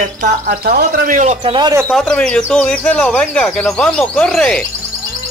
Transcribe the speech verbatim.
Hasta, hasta otra, amigos los canarios, hasta otra, amigos YouTube, díselo, venga, que nos vamos, corre.